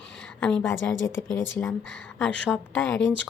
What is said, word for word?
আমি বাজার যেতে পেরেছিলাম। আর সবটা অ্যারেঞ্জ